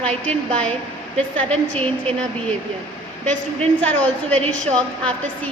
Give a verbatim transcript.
frightened by the sudden change in her behavior. The students are also very shocked after seeing